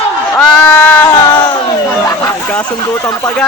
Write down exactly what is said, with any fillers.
Ah! Kasundutan pa guys.